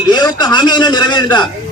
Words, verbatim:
ఏ ఒక్క హామీ అయినా నెరవేరిందా?